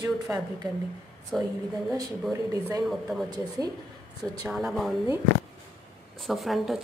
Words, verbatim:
Jute fabric అండి. So ఈ విధంగా షిబోరి డిజైన్ మొత్తం వచ్చేసి సో చాలా బాగుంది. So front